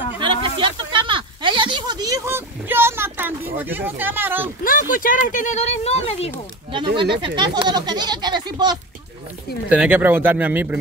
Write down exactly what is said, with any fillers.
Pero que es cierto, cama. Ella dijo, dijo Jonathan, dijo, dijo se llamaron. No, cucharas y tenedores no, me dijo. Ya no voy a hacer caso de lo que diga que decís vos. Tenés que preguntarme a mí primero.